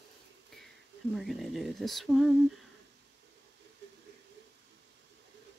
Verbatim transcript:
And we're going to do this one.